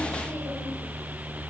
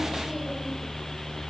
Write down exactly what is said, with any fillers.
(no speech)